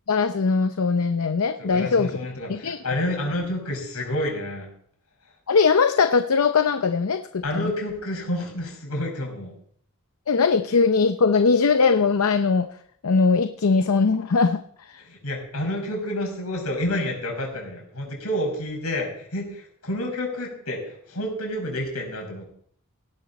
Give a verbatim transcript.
ガラスの少年だよね。代ガラスの表曲。少年とか、えあれ、あの曲すごいね。あれ、山下達郎かなんかだよね、作っあのたの。曲、ほんとすごいと思う。え、何急にこんなにじゅうねんも前の、あの、一気にそんな。いや、あの曲のすごさを今になって分かったのよ。ほんと今日聞いて、え、この曲って本当によくできてんなと思って。